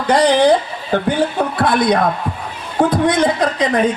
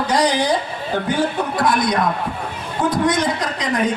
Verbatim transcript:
गए तो बिल्कुल खाली हाथ, कुछ भी लेकर के नहीं